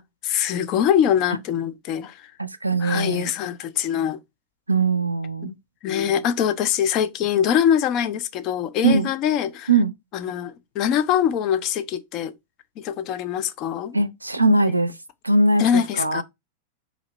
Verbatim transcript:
すごいよなって思って。確か俳優に。さんたちの。うん。ね、あと私最近ドラマじゃないんですけど、映うん。画で、うん。あの、七番坊の奇跡って見たことありますか？え、知らないです。どんなや知らつですか？ないですか？